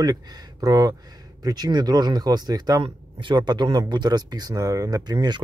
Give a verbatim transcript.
ролик про причины дорожных холостых. Там все подробно будет расписано. Например,